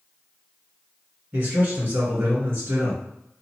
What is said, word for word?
He stretched himself a little and stood up.